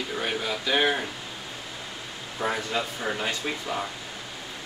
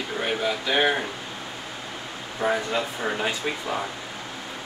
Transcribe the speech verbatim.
Keep it right about there and grinds it up for a nice wheat flour.